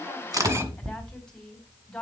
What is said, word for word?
Adaptive T